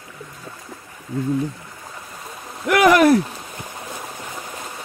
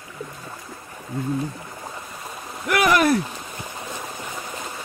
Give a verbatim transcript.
Yüzüldü.